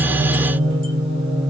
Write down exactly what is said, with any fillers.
(no speech)